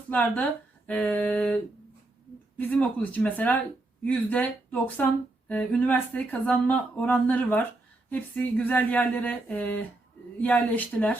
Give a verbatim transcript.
sınıflarda e, bizim okul için mesela yüzde doksan e, üniversiteyi kazanma oranları var. Hepsi güzel yerlere e, yerleştiler.